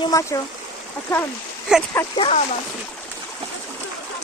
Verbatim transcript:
Tłumaczył. A tam. Tak, tam.